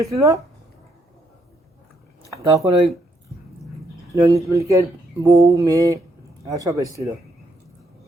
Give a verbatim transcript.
ছিল তখন ওই রঞ্জিত মল্লিকের বউ মেয়ে আর সব এসেছিল।